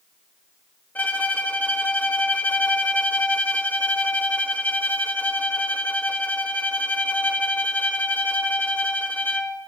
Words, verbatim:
(no speech)